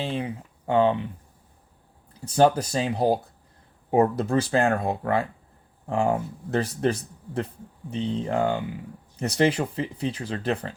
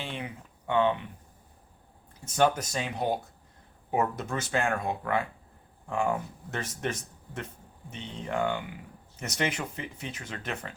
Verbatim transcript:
same, um, it's not the same Hulk or the Bruce Banner Hulk, right? Um, there's there's the the um, his facial fe features are different.